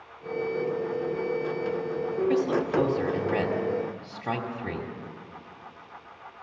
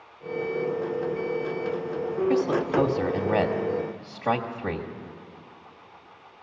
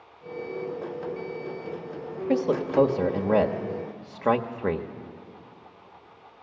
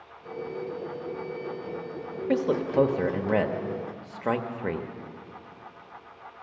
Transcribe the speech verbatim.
Chris looked closer and read, "Strike three."